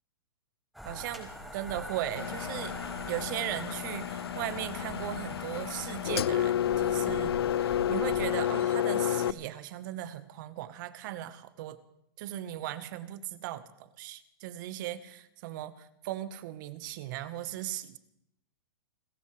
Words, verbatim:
好像真的会，就是有些人去外面看过很多世界的人，就是你会觉得哦，他的视野好像真的很宽广，他看了好多，就是你完全不知道的东西，就是一些什么风土民情啊，或是